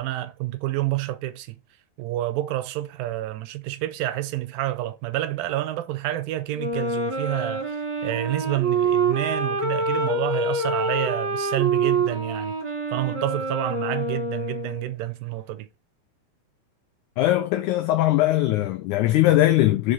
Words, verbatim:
انا كنت كل يوم بشرب بيبسي وبكره الصبح آه، ما شربتش بيبسي، احس ان في حاجه غلط. ما بالك بقى لو انا باخد حاجه فيها كيميكالز وفيها آه، نسبه من الادمان وكده، اكيد الموضوع هيأثر عليا بالسلب جدا يعني. فانا متفق طبعا معاك جدا جدا جدا في النقطه دي. ايوه، غير كده طبعا بقى ال- يعني في بدائل للبري